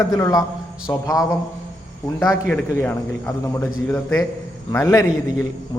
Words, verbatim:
തരത്തിലുള്ള സ്വഭാവം ഉണ്ടാക്കിയെടുക്കുകയാണെങ്കിൽ അത് നമ്മുടെ ജീവിതത്തെ നല്ല രീതിയിൽ